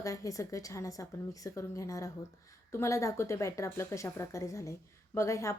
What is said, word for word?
बघा हे सगळं छान असं आपण मिक्स करून घेणार आहोत. तुम्हाला दाखवते बॅटर आपलं कशा प्रकारे झालं आहे. बघा ह्या